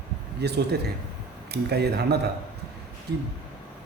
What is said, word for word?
ये सोचते थे, इनका ये धारणा था कि